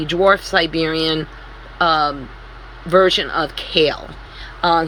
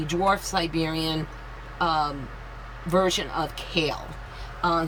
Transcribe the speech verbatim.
dwarf Siberian um, version of kale. Uh,